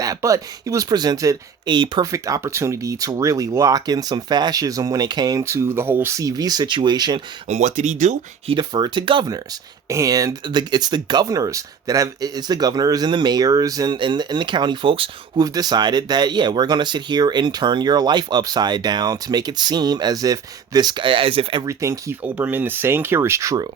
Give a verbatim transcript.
that. But he was presented a perfect opportunity to really lock in some fascism when it came to the whole C V situation. And what did he do? He deferred to governors. And the, it's the governors that have, it's the governors and the mayors and, and, and the county folks who have decided that, yeah, we're going to sit here and turn your life upside down to make it seem as if this, as if everything Keith Olbermann is saying here is true.